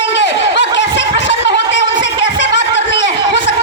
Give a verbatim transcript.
वो कैसे प्रसन्न होते हैं, उनसे कैसे बात करनी है, हो सकता